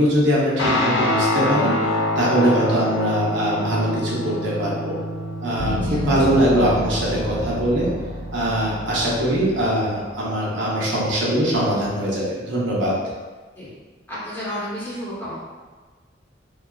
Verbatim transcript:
যদি আমরা ঠিকমতো বুঝতে পারি তাহলে হয়তো আমরা আ ভালো কিছু করতে পারবো। আ খুব ভালো লাগলো আপনার সাথে কথা বলে। আ আশা করি আ আমার আমার সমস্যাগুলো সমাধান হয়ে যাবে। ধন্যবাদ। জি, আপনার জন্য অনেক বেশি শুভকামনা।